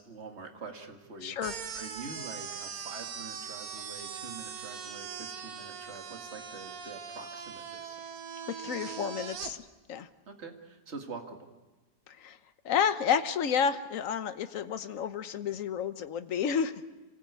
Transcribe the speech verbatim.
Walmart question for you. Sure. Are you like a five minute drive away, two minute drive away, fifteen minute drive? What's like the, the approximate distance? Like three or four minutes. Yeah. Okay. So it's walkable. Yeah, actually, yeah. On a- If it wasn't over some busy roads, it would be.